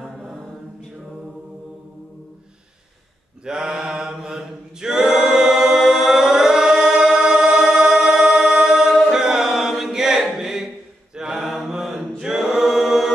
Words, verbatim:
Diamond Joe, come and get me, Diamond Joe.